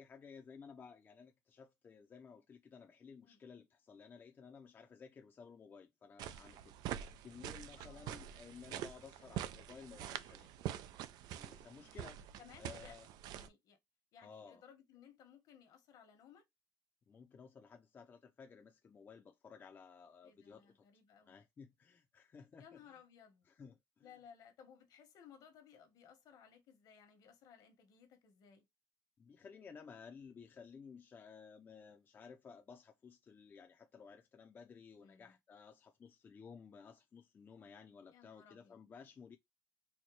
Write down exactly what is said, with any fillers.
حاجة هي زي ما أنا ب يعني أنا اكتشفت زي ما قُلت لِك كده أنا باحل المشكلة اللي بتحصل لي، أنا لقيت إن أنا مش عارف أذاكر بسبب الموبايل، فأنا هاعمل كده. بالليل مثلًا إن أنا باقعد أسهر على الموبايل ما فمشكلة كمان آآ يعني ي يعني آه. لدرجة إن أنت ممكن يأثّر على نومك؟ ممكن أوصل لحد الساعة تلاتة الفجر ماسك الموبايل باتفرّج على إيه فيديوهات ده! قطط. غريبة أوي. أيوه. يا نهار أبيض! لا، لا، لأ، طب وبتحس الموضوع ده بي بيأثّر عليك إزاي؟ يعني بيأثّر على إنتاجيتك إزاي؟ بيخلّيني أنام أقل، بيخلّيني مش ع م مش عارف باصحى في وسط ال يعني حتى لو عرفت أنام بدري إمم. ونجحت أصحى في نُص اليوم، أصحى في نُص النومة يعني والّا يا بتاع نهار وكده، فما أبيض! بابقاش مُريح.